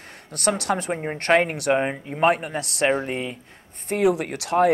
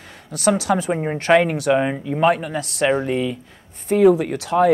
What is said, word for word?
And sometimes when you're in training zone, you might not necessarily feel that you're tired.